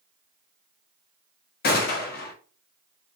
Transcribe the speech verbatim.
(no speech)